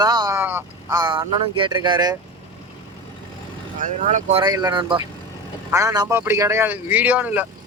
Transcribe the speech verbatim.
அண்ணனும் கேட்டிருக்காரு, அதனால குறை இல்லை நண்பா. ஆனால் நம்ம அப்படி கிடையாது, வீடியோன்னு இல்லை,